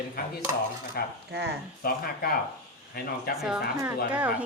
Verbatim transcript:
เป็นครั้งที่สองนะครับค่ะสองห้าเก้าให้น้องจับให้สามตัวนะครับ